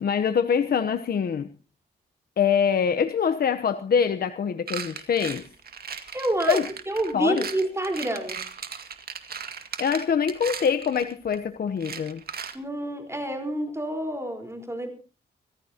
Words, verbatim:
Mas eu tô pensando assim. é, Eu te mostrei a foto dele da corrida que a gente fez. Eu acho que eu vi Fora. no Instagram. Eu acho que eu nem contei como é que foi essa corrida. Não, é, eu não tô, não tô, le-